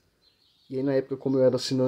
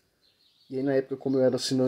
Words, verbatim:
E aí na época, como eu era assinante